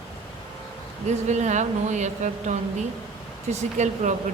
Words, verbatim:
This will have no effect on the physical property